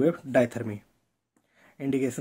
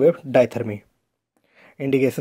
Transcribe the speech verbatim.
wave diathermy. Indication